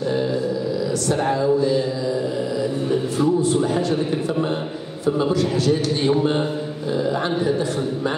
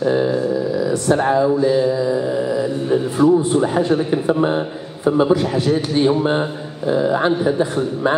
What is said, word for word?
السلعه ولا الفلوس ولا حاجه، لكن فما فما برشا حاجات اللي هما عندها دخل مع